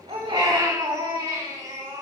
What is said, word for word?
(no speech)